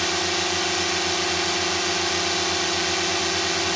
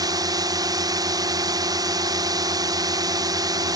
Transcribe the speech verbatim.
(no speech)